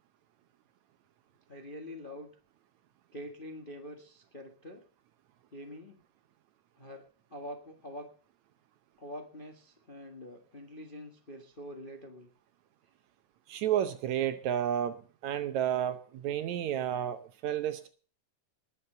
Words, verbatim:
I really loved Caitlin Dever's character, Amy. Her awak- awak- awakeness and uh, intelligence were so relatable. She was great, uh, and uh, Brainy uh, Feldest